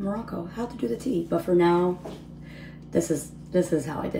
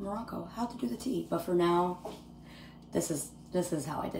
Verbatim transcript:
Morocco how to do the tea. But for now, this is this is how I did